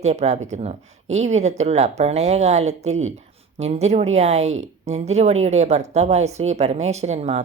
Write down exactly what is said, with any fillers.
അഭയത്തെ പ്രാപിക്കുന്നു. ഈ വിധത്തിലുള്ള പ്രണയകാലത്തിൽ ഇന്ദ്രവടിയായി ഇന്ദ്രവടിയുടെ ഭർത്താവായ ശ്രീ പരമേശ്വരൻ മാത്രം